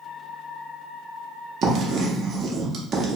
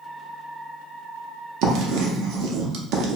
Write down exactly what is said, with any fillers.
(no speech)